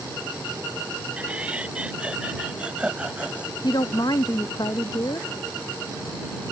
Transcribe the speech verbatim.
You don't mind, do you, Cloudy dear?